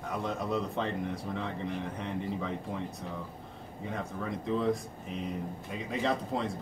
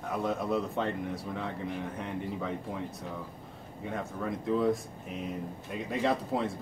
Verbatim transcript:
I, lo I love the fight in this. We're not going to hand anybody points, so you're going to have to run it through us, and they, they got the points.